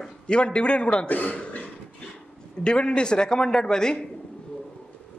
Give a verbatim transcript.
Even dividend కూడా అంతే. Dividend is recommended by the